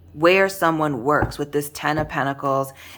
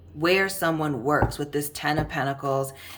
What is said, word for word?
where someone works with this Ten of Pentacles